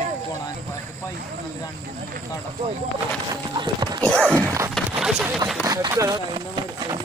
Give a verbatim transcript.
പോണ